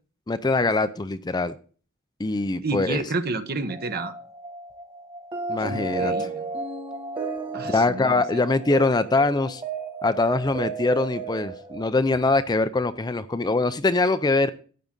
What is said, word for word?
Meten a Galactus, literal. Y Y que- creo pues, que lo quieren meter a... imagínate. Ah, Ya, no, acaba- ya metieron a Thanos. A Thanos lo metieron y pues no tenía nada que ver con lo que es en los cómics. O bueno, sí tenía algo que ver,